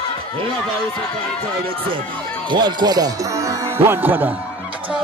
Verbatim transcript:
One quarter. One quarter.